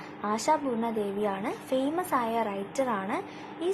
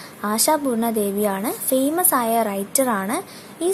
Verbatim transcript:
ആശാപൂർണ ദേവിയാണ്. ഫേമസ് ആയ റൈറ്ററാണ്. ഈ